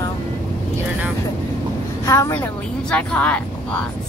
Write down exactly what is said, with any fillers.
You don't know. How many leaves I caught? Lots.